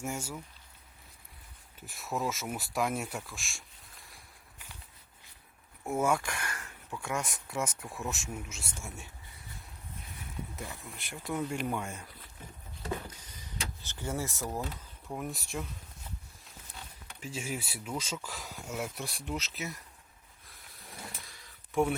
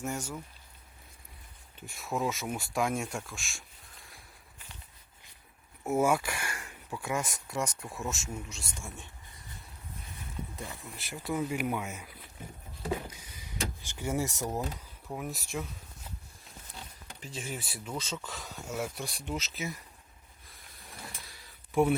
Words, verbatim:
знизу. Тобто в хорошому стані також лак, покрас, краска в хорошому дуже стані. Так, значить, автомобіль має шкіряний салон повністю, підігрів сідушок, електросідушки, повний